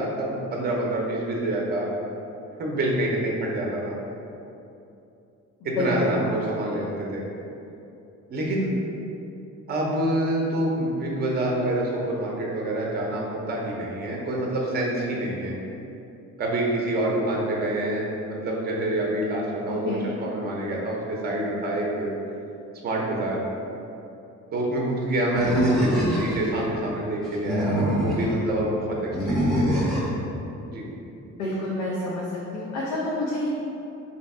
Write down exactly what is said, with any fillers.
पंद्रह पंद्रह, बीस बीस हज़ार का बिल कहीं न कहीं फट जाता था। इतना ज़्यादा हम लोग सामान ले लेते थे। लेकिन अब तो बिग बाज़ार वगैरह, सुपरमार्केट वगैरह जाना होता ही नहीं है, कोई मतलब सेंस ही नहीं है। कभी किसी और दुकान पे गए हैं, मतलब जैसे अभी लास्ट बताऊँ तो ओके। चश्मा बनवाने गया था, उसके साइड में था एक स्मार्ट बाज़ार, तो उसमें घुस गया मैं, तो चीज़ें सामने-सामने देख के ले आया, वो भी मतलब अब बहुत एक्सपेंसिव। जी। बिल्कुल, मैं समझ सकती हूँ। अच्छा तो मुझे